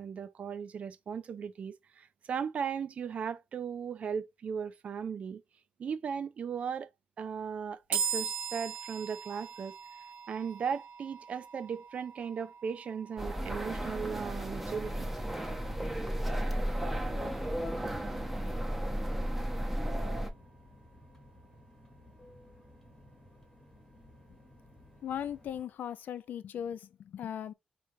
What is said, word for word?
and the college responsibilities. Sometimes you have to help your family, even you are uh, exhausted from the classes, and that teach us the different kind of patience and emotional uh, maturities. One thing hostel teachers uh,